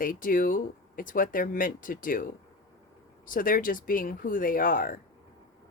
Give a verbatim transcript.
they do. It's what they're meant to do. So they're just being who they are.